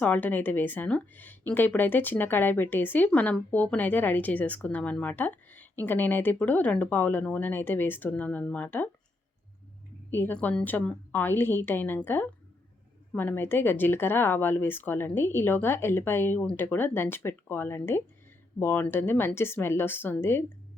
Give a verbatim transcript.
సాల్ట్ని అయితే వేసాను. ఇంకా ఇప్పుడైతే చిన్న కడాయి పెట్టేసి మనం పోపుని అయితే రెడీ చేసేసుకుందాం అనమాట. ఇంకా నేనైతే ఇప్పుడు రెండు పావుల నూనెని అయితే వేస్తున్నాను అనమాట. ఇక కొంచెం ఆయిల్ హీట్ అయినాక మనమైతే ఇక జీలకర్ర ఆవాలు వేసుకోవాలండి. ఈలోగా ఎల్లిపాయ ఉంటే కూడా దంచి పెట్టుకోవాలండి, బాగుంటుంది, మంచి స్మెల్ వస్తుంది.